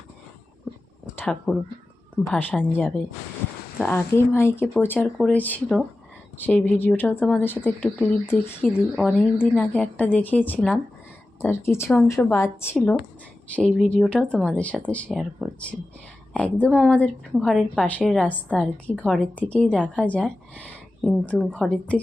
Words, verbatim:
ঠাকুর ভাসান যাবে। তো আগেই মাইকে প্রচার করেছিল, সেই ভিডিওটাও তোমাদের সাথে একটু ক্লিপ দেখিয়ে দিই। অনেক দিন আগে একটা দেখিয়েছিলাম, তার কিছু অংশ বাদ ছিল, সেই ভিডিওটাও তোমাদের সাথে শেয়ার করছি। একদম আমাদের ঘরের পাশের রাস্তা আর কি, ঘরের থেকেই দেখা যায়, কিন্তু ঘরের থেকে